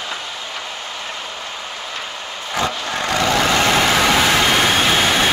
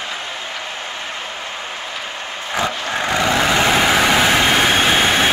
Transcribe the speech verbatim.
(no speech)